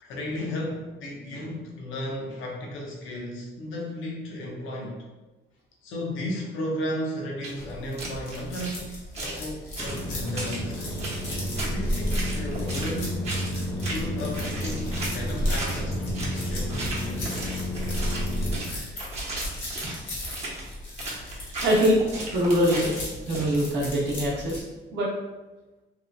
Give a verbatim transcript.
Reading helped the youth learn practical skills that lead to employment. So these programs reduce unemployment and support self-reliance. Do you think uh, women youth are getting enough access to education? I think rural rural youth are getting access, but